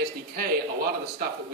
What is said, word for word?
S D K, a lot of the stuff that we